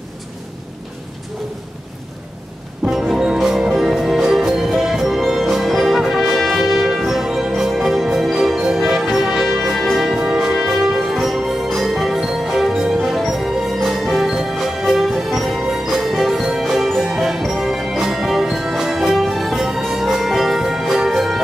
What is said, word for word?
(no speech)